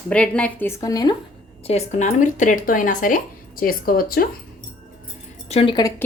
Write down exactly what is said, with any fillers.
Bread knife తీసుకొని నేను చేసుకున్నాను. మీరు థ్రెడ్తో అయినా సరే చేసుకోవచ్చు. చూడండి ఇక్కడ